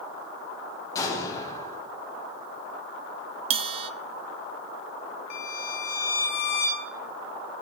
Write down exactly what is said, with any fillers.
(no speech)